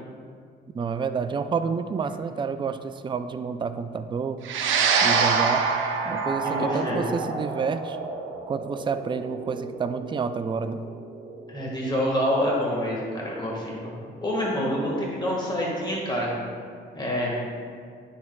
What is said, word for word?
Não, é verdade. É um hobby muito massa, né, cara? Eu gosto desse hobby de montar computador e jogar. É uma coisa assim que tanto você se diverte, quanto você aprende uma coisa que tá muito em alta agora, né? É, de jogar é bom mesmo, cara. Eu gosto de jogar. Ô, meu irmão, eu vou ter que dar uma saidinha, cara. É,